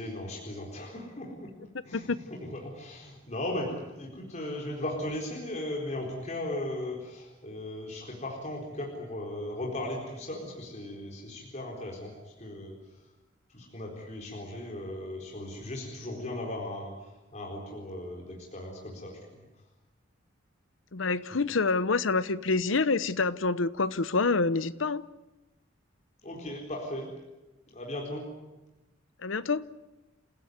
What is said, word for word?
Non, je plaisante. Voilà. Non, bah, écoute, euh, je vais devoir te laisser, euh, mais en tout cas, euh, euh, je serais partant en tout cas pour euh, reparler de tout ça parce que c'est c'est super intéressant. Parce que tout ce qu'on a pu échanger euh, sur le sujet, c'est toujours bien d'avoir un, un retour euh, d'expérience comme ça. Je trouve. Bah écoute, euh, moi ça m'a fait plaisir et si t'as besoin de quoi que ce soit, euh, n'hésite pas, hein. Ok, parfait. À bientôt. À bientôt.